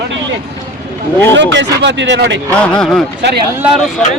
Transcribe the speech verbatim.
ಇಲ್ಲೂ ಕೇಸರಿ ಬಾತ್ ಇದೆ ನೋಡಿ ಸರ್. ಎಲ್ಲಾರು